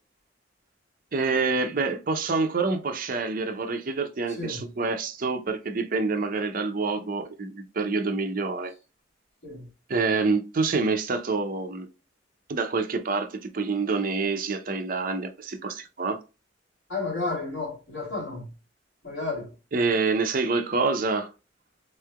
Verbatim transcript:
Eh, beh, posso ancora un po' scegliere, vorrei chiederti Sì, anche su questo perché dipende magari dal luogo il, il periodo migliore. sì. Ehm, tu sei mai stato mh, da qualche parte, tipo in Indonesia, Thailandia, questi posti qua? Ah, magari no, in realtà no, magari. E ne sai qualcosa?